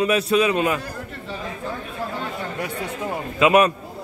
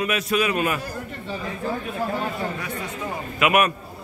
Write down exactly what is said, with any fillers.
Ben söylerim ona. Tamam.